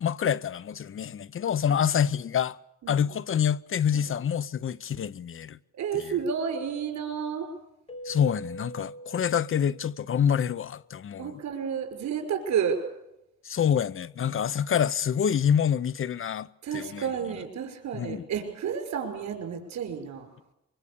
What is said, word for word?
真っ暗やったらもちろん見えへんねんけど、その朝日があることによって富士山もすごい綺麗に見えるっていう。えー、すごいいいな。そうやね。なんかこれだけでちょっと頑張れるわって思う。わかる。贅沢。そうやね。なんか朝からすごいいいもの見てるなって思う。確かに確かに、うん、え富士山見えるのめっちゃいいな。